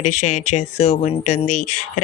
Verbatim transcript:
Share చేస్తూ ఉంటుంది.